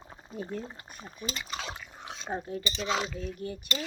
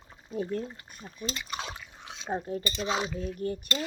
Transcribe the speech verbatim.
এই যে সাথে তরকারিটা প্রায় হয়ে গিয়েছে।